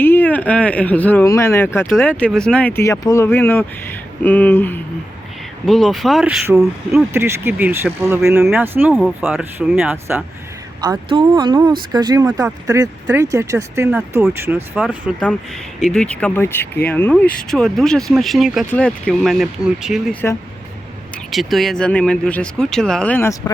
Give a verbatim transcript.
І е, у мене котлети, ви знаєте, я половину м, було фаршу, ну трішки більше половину м'ясного фаршу, м'яса. А то, ну, скажімо так, третя частина точно з фаршу там ідуть кабачки. Ну і що, дуже смачні котлетки в мене вийшли. Чи то я за ними дуже скучила, але насправді